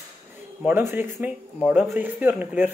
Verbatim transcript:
modern physics में modern physics भी और न्यूक्लियर